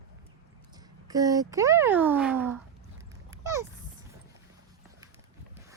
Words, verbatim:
Good girl. Yes.